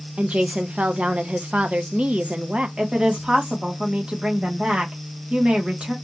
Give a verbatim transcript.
and Jason fell down at his father's knees and wept. "If it is possible for me to bring them back, you may return